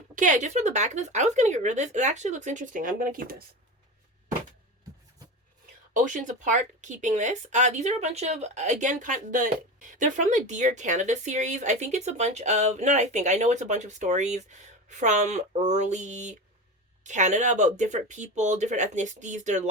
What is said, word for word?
Okay, just for the back of this, I was going to get rid of this. It actually looks interesting. I'm going to keep this. Oceans Apart, keeping this. Uh, these are a bunch of, again, kind of the, they're from the Dear Canada series. I think it's a bunch of, not I think, I know it's a bunch of stories from early Canada about different people, different ethnicities, their